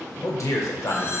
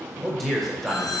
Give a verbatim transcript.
Oh dear, said Diamond.